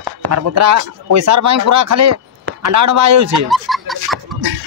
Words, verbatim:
मार पुत्रा पैसार पूरा खाली अंडा अंडा